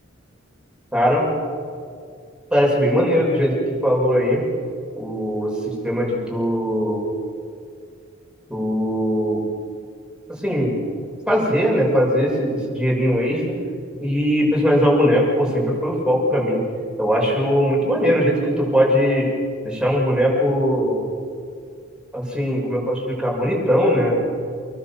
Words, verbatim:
Cara, parece bem maneiro do jeito que tu falou aí, o sistema de tu, tu assim, fazer, né? Fazer esse, esse dinheirinho extra e personalizar o boneco, pô, sempre foi o foco pra mim. Eu acho muito maneiro o jeito que tu pode deixar um boneco, assim, como eu posso explicar, bonitão, né?